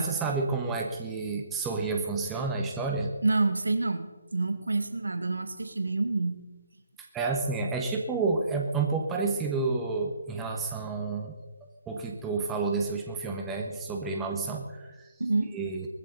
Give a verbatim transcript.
Você sabe como é que Sorria funciona a história? Não, sei não. Não conheço nada, não assisti nenhum. É assim, é tipo, é um pouco parecido em relação ao que tu falou desse último filme, né? Sobre maldição. Uhum.